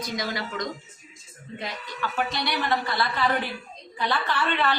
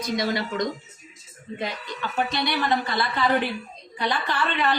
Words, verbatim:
చిన్న ఉన్నప్పుడు ఇంకా అప్పట్లోనే మనం కళాకారుడి కళాకారుడు